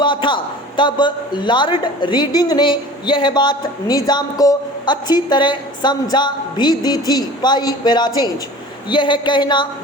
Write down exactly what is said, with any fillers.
हुआ था, तब लॉर्ड रीडिंग ने यह बात निज़ाम को अच्छी तरह समझा भी दी थी। पाई पैरा चेंज, यह कहना